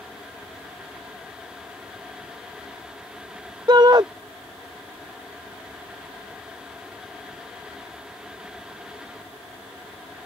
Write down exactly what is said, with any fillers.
(no speech)